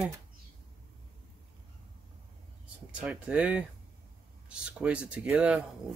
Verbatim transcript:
Some tape there, squeeze it together, or